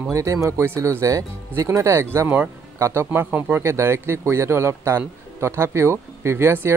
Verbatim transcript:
আৰম্ভণিতে মই কৈছিলোঁ যে যিকোনো এটা এক্সামৰ কাট অফ মাৰ্ক সম্পৰ্কে ডাইৰেক্টলি কৈ দিয়াটো অলপ টান, তথাপিও প্ৰিভিয়াছ ইয়াৰ